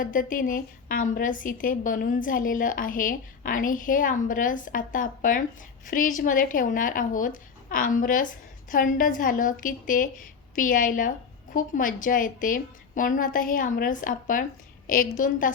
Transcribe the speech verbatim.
पद्धतीने आमरस इथे बनून झालेलं आहे आणि हे आमरस आता आपण फ्रीजमध्ये ठेवणार आहोत। आमरस थंड झालं की ते पियायला खूप मज्जा येते, म्हणून आता हे आमरस आपण एक दोन तास